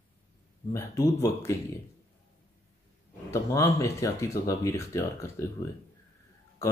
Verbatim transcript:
महदूद वक्त के लिए तमाम एहतियाती तदाबीर इख्तियार करते हुए